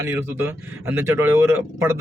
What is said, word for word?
पाणी येत होतं आणि त्यांच्या डोळ्यावर पडदा